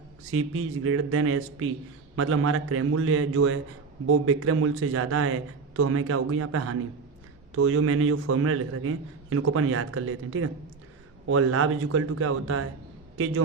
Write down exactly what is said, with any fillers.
C P is greater than S P, मतलब हमारा क्रय मूल्य जो है वो विक्रय मूल्य से ज़्यादा है, तो हमें क्या होगी यहाँ पे हानि। तो जो मैंने जो फॉर्मूला लिख रखे हैं इनको अपन याद कर लेते हैं, ठीक है। और लाभ इज इक्वल टू क्या होता है कि जो